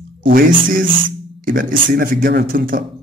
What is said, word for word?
اواسيس، يبقى الاس هنا في الجمع بتنطق